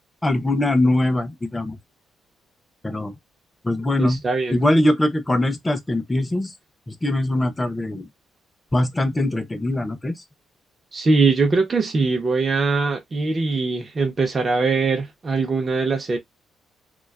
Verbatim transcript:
alguna nueva, digamos. Pero, pues bueno, Está bien. igual y yo creo que con estas que empieces, pues tienes una tarde bastante entretenida, ¿no crees? Sí, yo creo que sí, voy a ir y empezar a ver alguna de las series